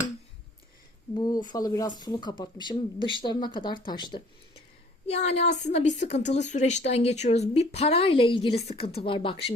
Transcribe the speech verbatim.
Bu falı biraz sulu kapatmışım. Dışlarına kadar taştı. Yani aslında bir sıkıntılı süreçten geçiyoruz. Bir parayla ilgili sıkıntı var. Bak şimdi